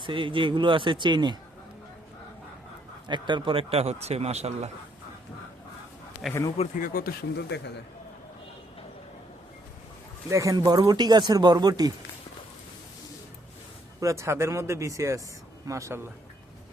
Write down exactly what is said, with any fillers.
এই যে এগুলো আছে চেইনে, একটার পর একটা হচ্ছে মাশাআল্লাহ। এখন উপর থেকে কত সুন্দর দেখা যায়। দেখেন বরবটি গাছের বরবটি পুরো ছাদের মধ্যে বিছিয়ে আছে মাশাআল্লাহ।